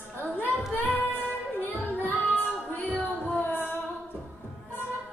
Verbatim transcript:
Living in the real world.